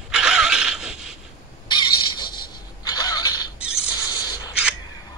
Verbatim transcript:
(no speech)